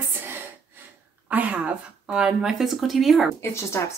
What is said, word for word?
I have on my physical T B R. It's just absolutely